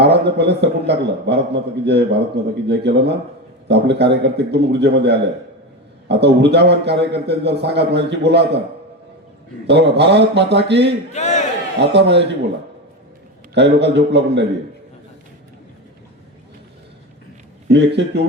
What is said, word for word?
महाराजांनी पहिले सपून टाकलं, भारत माता की जय, भारत माता की जय केलं ना, तर आपले कार्यकर्ते एकदम ऊर्जेमध्ये आले. आता ऊर्जावान कार्यकर्त्यांनी जर सांगा माझ्याशी बोला, आता चला भारत माता की आता माझ्याशी बोला. काही लोकांना झोप लागून राहिली. मी एकशे चोवीस